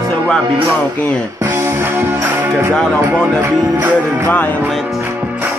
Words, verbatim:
so I belong in. Cause I don't wanna be living violent.